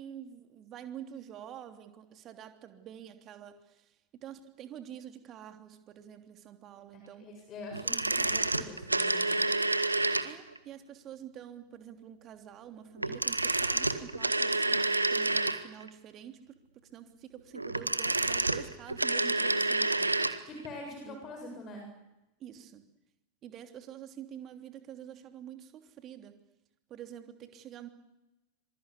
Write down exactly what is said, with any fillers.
vai muito jovem, se adapta bem àquela... Então, tem rodízio de carros, por exemplo, em São Paulo. Então, é, eu acho que é, e as pessoas, então, por exemplo, um casal, uma família tem que ter carros com placas com um final diferente, porque senão fica sem poder usar os dois carros no mesmo dia. Assim. Que perde de propósito, né? Isso. E daí as pessoas, assim, têm uma vida que às vezes eu achava muito sofrida. Por exemplo, ter que chegar